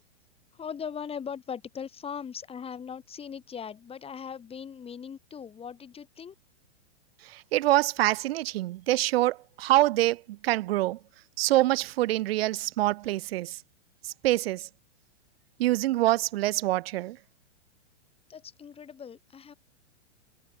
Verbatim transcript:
Oh, the one about vertical farms. I have not seen it yet, but I have been meaning to. What did you think? It was fascinating. They showed how they can grow so much food in real small places, spaces, using was less water. That's incredible. I have